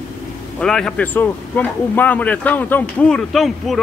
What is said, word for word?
Olha lá, já pensou como o mármore é tão, tão puro, tão puro.